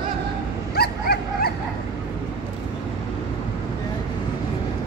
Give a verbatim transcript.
(no speech)